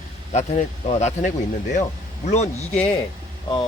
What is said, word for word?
나타내, 어, 나타내고 있는데요. 물론 이게 어,